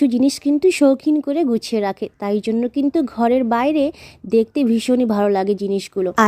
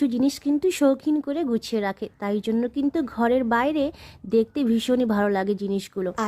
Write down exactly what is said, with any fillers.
জিনিস কিন্তু শৌখিন করে গুছিয়ে রাখে, তাই জন্য কিন্তু ঘরের বাইরে দেখতে ভীষণই ভালো লাগে জিনিসগুলো।